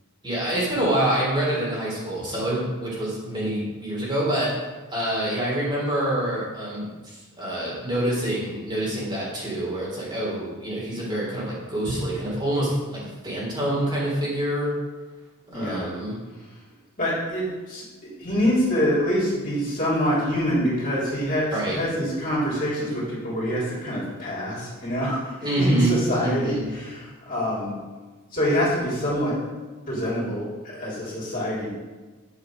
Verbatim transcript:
Yeah, it's been a while. I read it in high school, so it which was many years ago, but, uh, yeah, I remember, um, uh, noticing noticing that too, where it's like, oh, you know, he's a very kind of, like, ghostly, kind of almost like phantom kind of figure. Um But it's he needs to at least be somewhat human because he has Right. has these conversations with people where he has to kind of pass, you know, in Mhm. society. Um, so he has to be somewhat presentable as a society